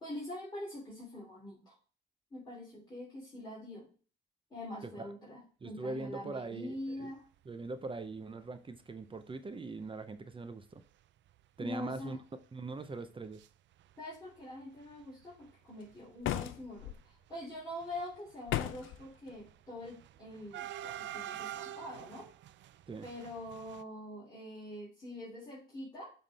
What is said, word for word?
Pues Lisa me pareció que se fue bonita. Me pareció que, que sí la dio. Y además fue Sepa. ultra, Yo estuve ultra dio la viendo por ahí, eh, alegría. estuve viendo por ahí unos rankings que vi por Twitter y no, a la gente casi no le gustó. Tenía No, más un, sa- un uno cero estrellas. ¿Sabes por qué la gente no me gustó? Porque cometió un máximo error. Pues yo no veo que sea un error porque todo el, el capítulo es estampado, ¿no? Sí. Pero eh, si ves de cerquita,